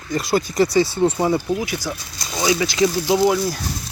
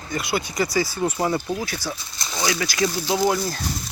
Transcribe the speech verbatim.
Якщо тільки цей силос в мене вийде, ой, бички будуть довольні.